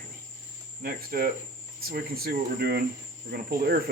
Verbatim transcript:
Next up, so we can see what we're doing, we're going to pull the air filter